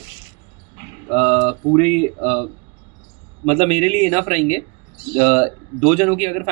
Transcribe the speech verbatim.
पूरे मतलब मेरे लिए इनफ रहेंगे। दो जनों की अगर